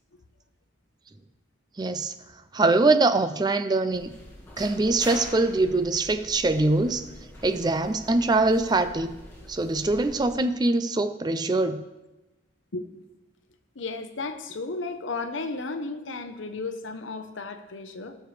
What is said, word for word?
Yes. However, the offline learning can be stressful due to the strict schedules, exams, and travel fatigue. So the students often feel so pressured. Yes, that's true. Like online learning can reduce some of that pressure,